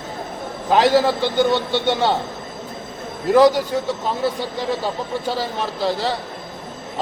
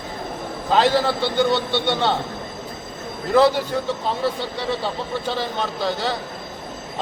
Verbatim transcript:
ಕಾಯ್ದೆನ ತಂದಿರುವಂಥದ್ದನ್ನು ವಿರೋಧಿಸಿ ಇವತ್ತು ಕಾಂಗ್ರೆಸ್ ಸರ್ಕಾರ ಇವತ್ತು ಅಪಪ್ರಚಾರ ಏನು ಮಾಡ್ತಾ ಇದೆ.